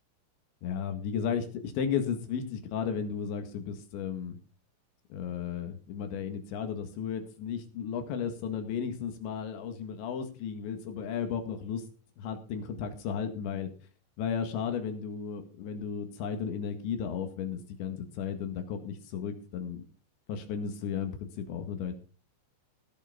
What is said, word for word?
Ja, wie gesagt, ich, ich denke, es ist wichtig, gerade wenn du sagst, du bist ähm, äh, immer der Initiator, dass du jetzt nicht locker lässt, sondern wenigstens mal aus ihm rauskriegen willst, ob er überhaupt noch Lust hat, den Kontakt zu halten, weil wäre ja schade, wenn du, wenn du Zeit und Energie da aufwendest die ganze Zeit und da kommt nichts zurück, dann verschwendest du ja im Prinzip auch nur dein,